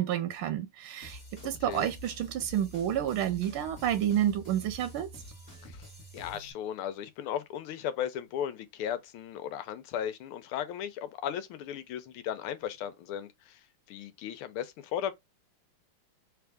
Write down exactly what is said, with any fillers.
bringen können. Gibt es bei Mhm. euch bestimmte Symbole oder Lieder, bei denen du unsicher bist? Ja, schon. Also ich bin oft unsicher bei Symbolen wie Kerzen oder Handzeichen und frage mich, ob alles mit religiösen Liedern einverstanden sind. Wie gehe ich am besten vor?